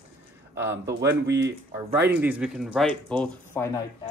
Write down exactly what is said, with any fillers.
Um, but when we are writing these, we can write both finite